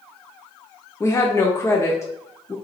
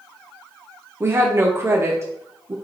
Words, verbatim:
We had no credit.